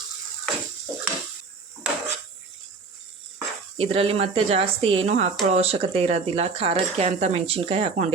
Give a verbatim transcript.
ಇದರಲ್ಲಿ ಮತ್ತೆ ಜಾಸ್ತಿ ಏನೂ ಹಾಕೊಳ್ಳೋ ಅವಶ್ಯಕತೆ ಇರೋದಿಲ್ಲ. ಖಾರಕ್ಕೆ ಅಂತ ಮೆಣಸಿನ್ಕಾಯಿ ಹಾಕ್ಕೊಂಡು